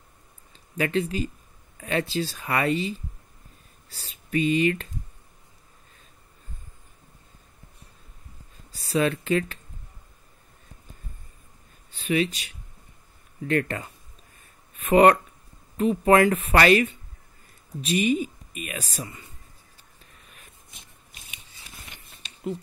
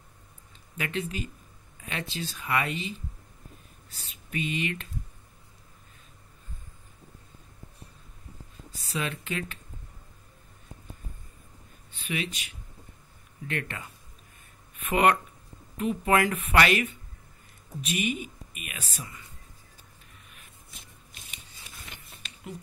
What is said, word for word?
that is the H is high speed circuit switch data for two point five G E S M.